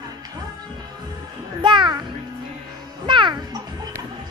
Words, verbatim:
Da. Da.